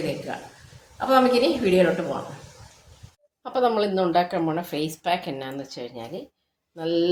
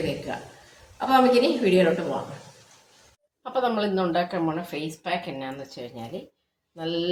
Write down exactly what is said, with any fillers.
കേൾക്കുക. അപ്പോൾ നമുക്കിനി വീഡിയോയിലോട്ട് പോകാം. അപ്പോൾ നമ്മൾ ഇന്ന് ഉണ്ടാക്കാൻ പോണ ഫേസ് പാക്ക് എന്നാന്ന് വെച്ച് കഴിഞ്ഞാൽ നല്ല